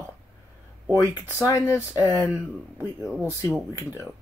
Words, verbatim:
Or you could sign this, and we, we'll see what we can do.